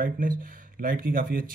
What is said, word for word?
brightness light की काफ़ी अच्छी